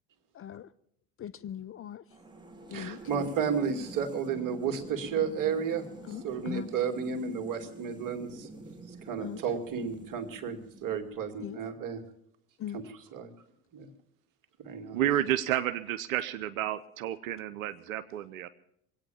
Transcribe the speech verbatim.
uh, Britain you are in? My family's settled in the Worcestershire area, sort of near Birmingham in the West Midlands. It's kind of Tolkien country. It's very pleasant yeah. out there, countryside. Yeah, it's very nice. We were just having a discussion about Tolkien and Led Zeppelin the other